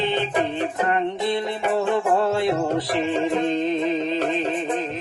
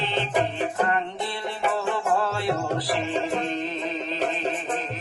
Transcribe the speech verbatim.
ভাঙ্গিল মোর বয়সে রে।